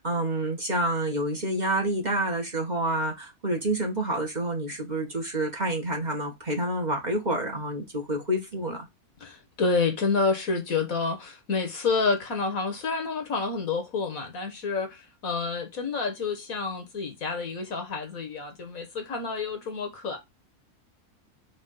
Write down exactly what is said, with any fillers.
嗯，像有一些压力大的时候啊，或者精神不好的时候，你是不是就是看一看他们，陪他们玩儿一会儿，然后你就会恢复了？对，真的是觉得每次看到他们，虽然他们闯了很多祸嘛，但是，呃，真的就像自己家的一个小孩子一样，就每次看到又这么可